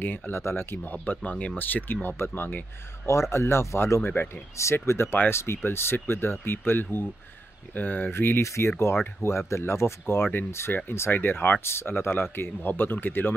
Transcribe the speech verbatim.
अल्लाह ताला की मोहब्बत मांगें, मस्जिद की मोहब्बत मांगें और अल्लाह वालों में बैठें. Sit with the Payas people, sit with the people who really fear God, who have the love of God in inside there hearts. अल्लाह ताला के मोहब्बत उनके दिलों में